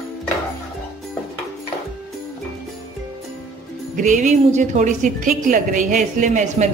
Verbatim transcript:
gravy मुझे थोड़ी सी thick लग रही है, इसलिए मैं इसमें